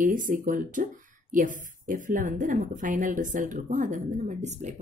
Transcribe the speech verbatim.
is equal to f. F ல வந்து நமக்கு ஃபைனல் ரிசல்ட் இருக்கும். அதை வந்து நம்ம டிஸ்ப்ளே